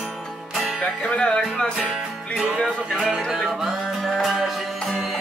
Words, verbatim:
camera रखना से please हो गया तो कैमरा निकल